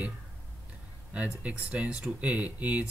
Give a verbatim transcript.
as x tends to a is